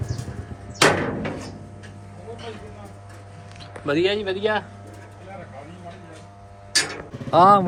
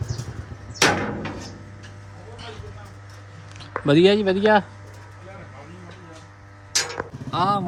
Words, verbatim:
ਵਧੀਆ ਜੀ ਵਧੀਆ। ਹਾਂ